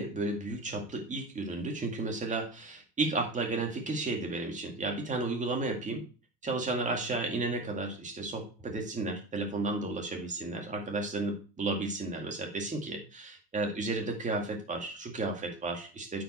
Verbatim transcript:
Böyle büyük çaplı ilk üründü. Çünkü mesela ilk akla gelen fikir şeydi benim için: Ya, bir tane uygulama yapayım, çalışanlar aşağı inene kadar, işte, sohbet etsinler, telefondan da ulaşabilsinler, arkadaşlarını bulabilsinler. Mesela desin ki, eee, üzerimde kıyafet var, şu kıyafet var, işte